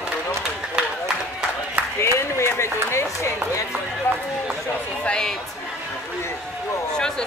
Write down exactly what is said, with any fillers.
Then we have a donation at Babu Show Society. Show